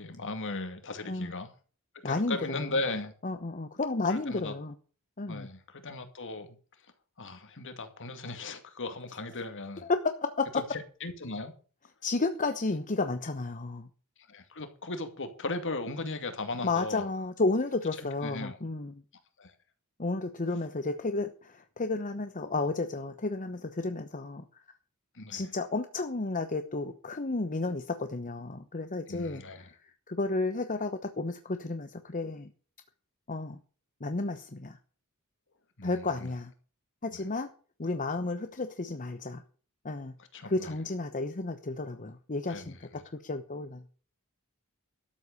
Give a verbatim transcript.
이 마음을 음. 다스리기가 많이 대속감이 힘들어요. 있는데 어어어. 그럼 많이 그럴 때마다 힘들어요. 예 음. 그럴 때마다 또 '아 힘들다.' 복륜 스님 그거 한 번 강의 들으면 그게 또 재 재밌잖아요. 지금까지 인기가 많잖아요. 네. 그래서 거기서 뭐 별의별 온갖 이야기가 다 많아서 맞아. 저 오늘도 또 재밌기는 해요. 들었어요. 음. 아 네. 오늘도 들으면서 이제 퇴근 퇴근을 하면서 아 어제죠. 퇴근하면서 들으면서 네. 진짜 엄청나게 또 큰 민원이 있었거든요. 그래서 음 이제 네. 그거를 해결하고 딱 오면서 그걸 들으면서 '그래. 어 맞는 말씀이야. 별거 음 네. 아니야. 네. 하지만 우리 마음을 흐트러뜨리지 말자. 예. 그쵸. 그 네. 정진하자.' 이 생각이 들더라고요. 네네. 얘기하시니까 딱 그 맞아요. 기억이 떠올라요.